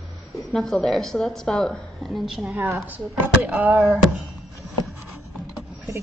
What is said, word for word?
knuckle there, so that's about an inch and a half. So we probably are